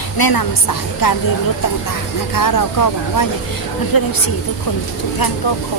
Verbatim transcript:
แนะนำสายการเดินรถต่างๆนะคะเราก็หวังว่าเพื่อนๆ เอฟ ซี ทุกคนทุกท่านก็ขอ